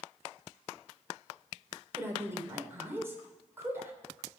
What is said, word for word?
Could I believe my eyes? Could I?